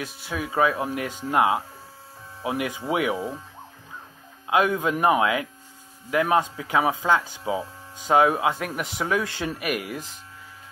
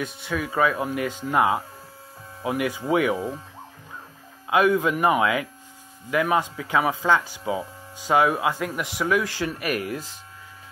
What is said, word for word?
It's too great on this nut, on this wheel. Overnight, there must become a flat spot. So I think the solution is